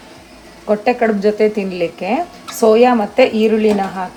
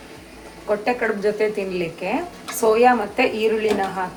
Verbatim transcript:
ಕೊಟ್ಟೆ ಕಡುಬು ಜೊತೆ ತಿನ್ನಲಿಕ್ಕೆ ಸೋಯಾ ಮತ್ತು ಈರುಳ್ಳಿನ ಹಾಕಿ